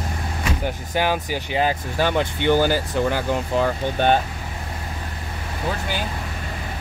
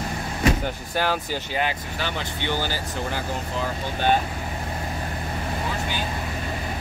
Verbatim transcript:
See how she sounds, see how she acts. There's not much fuel in it, so we're not going far. Hold that. Towards me.